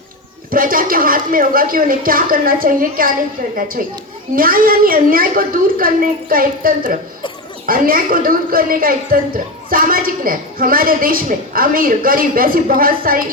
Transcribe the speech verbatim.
प्रजा के हाथ में होगा कि उन्हें क्या करना चाहिए, क्या नहीं करना चाहिए। न्याय यानी अन्याय को दूर करने का एक तंत्र, अन्याय को दूर करने का एक तंत्र। सामाजिक न्याय हमारे देश में अमीर गरीब ऐसी बहुत सारी